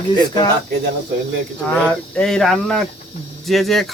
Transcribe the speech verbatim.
এই রান্না যে যে